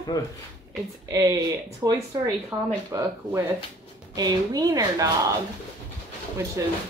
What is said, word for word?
It's a Toy Story comic book with a wiener dog, which is